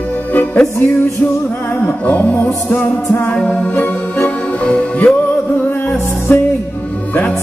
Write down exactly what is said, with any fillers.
As usual, I'm almost on time. You're the last thing that's